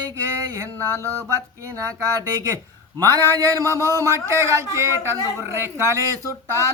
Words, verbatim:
ఎన్నాళ్ళు బతికిన కాటికి మన జన్మము మట్టె గల్చేటందుకు రెక్కలే చుట్టాలు